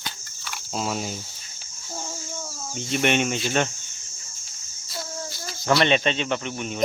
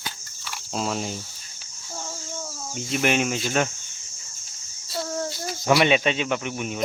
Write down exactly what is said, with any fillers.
મને બીજી બહેની મેં છે દર ગમે લેતા જઈએ આપણી બુની